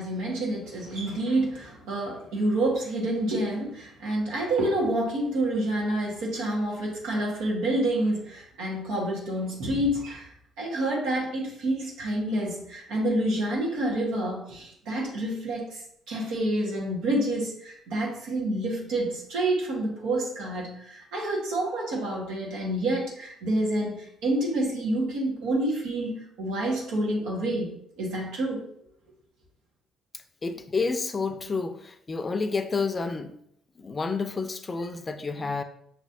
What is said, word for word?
As you mentioned, it is indeed uh, Europe's hidden gem, and I think you know walking through Ljubljana is the charm of its colorful buildings and cobblestone streets. I heard that it feels timeless, and the Lujanica River that reflects cafes and bridges that seem lifted straight from the postcard. I heard so much about it, and yet there's an intimacy you can only feel while strolling away. Is that true? It is so true. You only get those on wonderful strolls that you have.